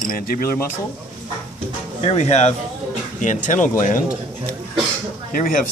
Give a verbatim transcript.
The mandibular muscle. Here we have the antennal gland. Here we have